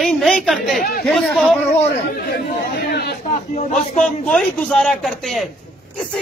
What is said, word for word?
नहीं करते उसको उसको कोई गुजारा करते हैं। किसी